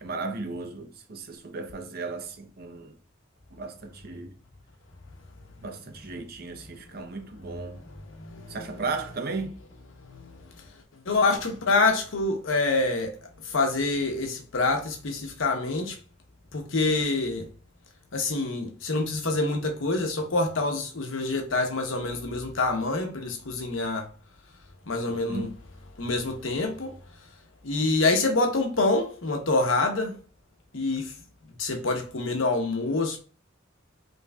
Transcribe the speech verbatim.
É maravilhoso se você souber fazer ela assim com bastante, bastante jeitinho, assim, fica muito bom. Você acha prático também? Eu acho prático é, fazer esse prato especificamente, porque assim, você não precisa fazer muita coisa, é só cortar os, os vegetais mais ou menos do mesmo tamanho, para eles cozinhar mais ou menos no, no mesmo tempo. E aí você bota um pão, uma torrada, e você pode comer no almoço,